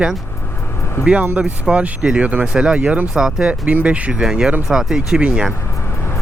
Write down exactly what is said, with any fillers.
bir anda bir sipariş geliyordu mesela, yarım saate bin beş yüz yen, yarım saate iki bin yen.